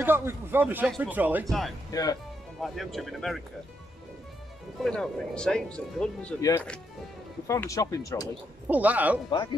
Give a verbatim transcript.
We got we found a shopping trolley. Time. Yeah. Like the M T V in America. Pulling out things, saves and guns and yeah. We found a shopping trolley. Pull that out. Back.